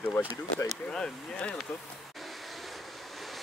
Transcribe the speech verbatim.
Wat je doet, zeker? Ja, ja, dat toch?